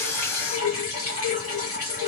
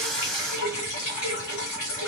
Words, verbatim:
(no speech)